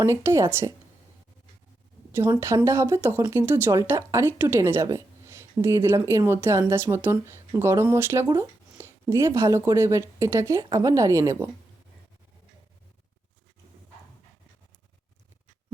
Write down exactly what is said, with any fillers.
অনেকটাই আছে। যখন ঠান্ডা হবে তখন কিন্তু জলটা আরেকটু টেনে যাবে। দিয়ে দিলাম এর মধ্যে আন্দাজ মতন গরম মশলা গুঁড়ো, দিয়ে ভালো করে এবার এটাকে আবার নাড়িয়ে নেব।